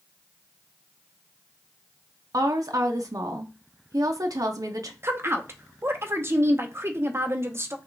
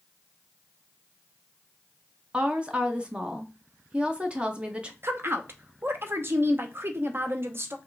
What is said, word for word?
Ours are the small. He also tells me the tr- Come out! Whatever do you mean by creeping about under the store?